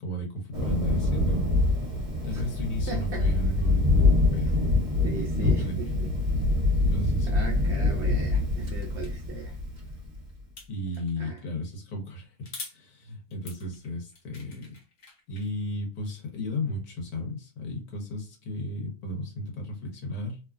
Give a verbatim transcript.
como de Kung Fu Panda diciendo, desde su inicio no fue ganar lo pero... Sí, sí. Entonces, ah, caramba, ya, ya, ya sé de cuál es, ya, ya. Y ah. claro, eso es Homecoming. Entonces, este... Y pues ayuda mucho, ¿sabes? Hay cosas que podemos intentar reflexionar